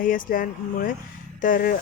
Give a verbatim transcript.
असल्यामुळे तर